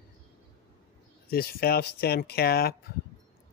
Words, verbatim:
This valve stem cap